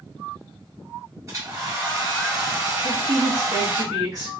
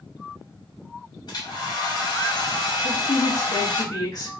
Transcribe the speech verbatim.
fifty hits, ten K P X.